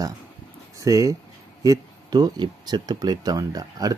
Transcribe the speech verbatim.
சே இத்து இப் செத்து பிழைத்தவன்டா. அடுத்து